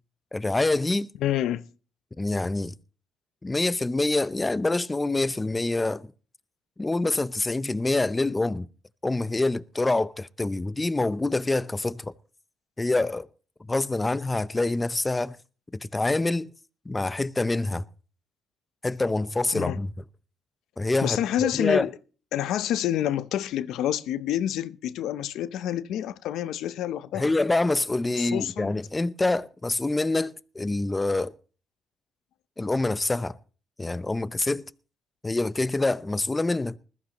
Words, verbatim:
الرعاية دي امم. يعني مية في المية، يعني بلاش نقول مية في المية، نقول مثلا تسعين في المية للأم. الأم هي اللي بترعى وبتحتوي، ودي موجودة فيها كفطرة. هي غصب عنها هتلاقي نفسها بتتعامل مع حتة منها، حتة منفصلة امم. منها، فهي بس انا حاسس ان هتلاقيها. ال... انا حاسس ان لما الطفل بي- خلاص بي- بينزل بتبقى مسؤوليتنا احنا الاثنين اكتر ما هي مسؤوليتها لوحدها. هي بقى مسؤولية، خصوصا. يعني أنت مسؤول منك ال- الأم نفسها. يعني الأم كست هي كده كده مسؤولة منك.